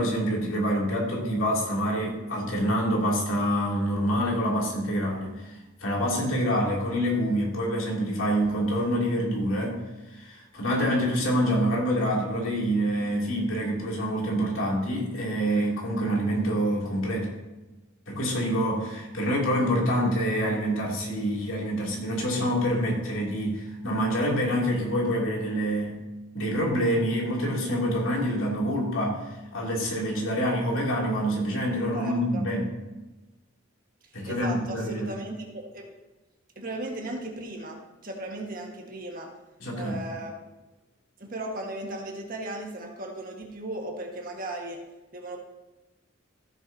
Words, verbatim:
Ad esempio ti prepari un piatto di pasta, magari alternando pasta normale con la pasta integrale. Fai la pasta integrale con i legumi e poi per esempio ti fai un contorno di verdure. Fondamentalmente tu stai mangiando carboidrati, proteine, fibre che pure sono molto importanti e comunque è un alimento completo. Per questo dico, per noi è proprio importante alimentarsi, alimentarsi, non ci possiamo permettere di non mangiare bene anche perché poi puoi avere delle- dei problemi e molte persone poi tornano indietro e danno colpa all'essere vegetariani o vegani quando semplicemente loro non mangiano Esatto. bene. Perché Esatto, ovviamente... assolutamente. E, e- e probabilmente neanche prima, cioè probabilmente neanche prima. Esattamente. eh, Però quando diventano vegetariani se ne accorgono di più o perché magari devono